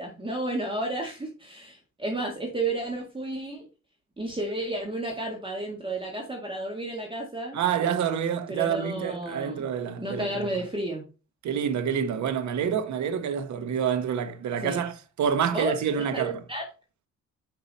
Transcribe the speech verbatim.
No, bueno, ahora, es más, este verano fui y llevé y armé una carpa dentro de la casa para dormir en la casa, Ah, ya has dormido, ya dormiste adentro de pero la, no de la cagarme de carpa. frío. Qué lindo, qué lindo. Bueno, me alegro, me alegro que hayas dormido adentro de la, de la Sí. casa, por más que haya ¿Vos sido en una fuiste a carpa. laburar?